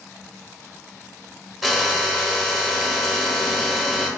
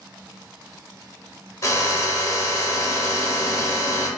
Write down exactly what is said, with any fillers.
(no speech)